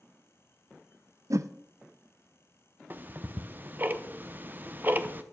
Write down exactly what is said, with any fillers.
(no speech)